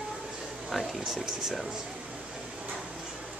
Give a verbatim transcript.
nineteen sixty-seven.